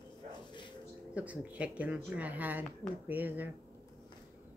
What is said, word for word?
Took some chicken I had in the freezer.